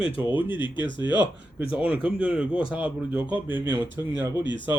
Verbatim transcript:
좋은 일이 있겠어요. 그래서 오늘 금전을 고 상하부는 좋고 명명 청약을 이사